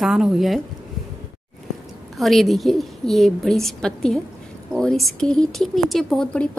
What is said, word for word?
तान हो गया है। और ये देखिए ये बड़ी सी पत्ती है और इसके ही ठीक नीचे बहुत बड़ी